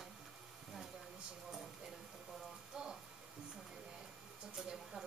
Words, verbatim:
大量に絞ってるところと、それでちょっとでもカロ